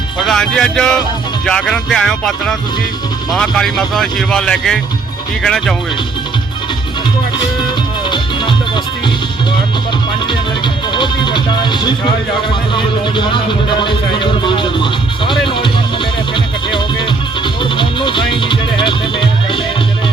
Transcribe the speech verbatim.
ਪ੍ਰਧਾਨ ਜੀ ਅੱਜ ਜਾਗਰਣ ਤੇ ਆਏ ਹੋ ਪਾਤੜਾ, ਤੁਸੀਂ ਮਹਾਂ ਕਾਲੀ ਮਾਤਾ ਦਾ ਆਸ਼ੀਰਵਾਦ ਲੈ ਕੇ ਕੀ ਕਹਿਣਾ ਚਾਹੋਗੇ? ਦੇਖੋ ਅੱਜ ਅਨੰਦ ਬਸਤੀ ਵਾਰਡ ਨੰਬਰ ਪੰਜ ਦੇ ਅੰਦਰ ਇੱਕ ਬਹੁਤ ਹੀ ਵੱਡਾ ਵਿਸ਼ਾਲ ਜਾਗਰਣ ਹੈ। ਨੌਜਵਾਨਾਂ ਮੁੰਡਿਆਂ ਦੇ ਸਹਿਯੋਗ ਨਾਲ ਸਾਰੇ ਨੌਜਵਾਨ ਮੁੰਡੇ ਨੇ ਇੱਥੇ ਇਕੱਠੇ ਹੋ ਕੇ ਔਰ ਮੋਨੂ ਸਾਈਂ ਜੀ ਜਿਹੜੇ ਹੈ ਇੱਥੇ ਮੇਨ